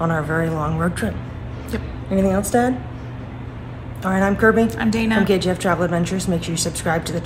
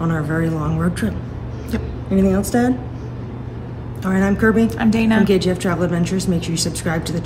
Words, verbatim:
on our very long road trip. Yep. Anything else, Dad? All right, I'm Kirby. I'm Dana. From K J F Travel Adventures. Make sure you subscribe to the